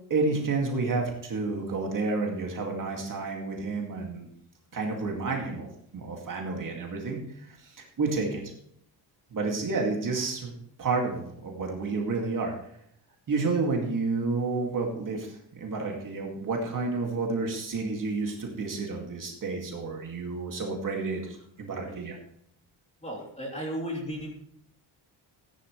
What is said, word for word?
Any chance we have to go there and just have a nice time with him and kind of remind him of, of family and everything, we take it. But it's, yeah, it's just part of, of what we really are. Usually, when you, well, live in Barranquilla, what kind of other cities you used to visit on these states, or you celebrated it in Barranquilla? Well, I, I always been in,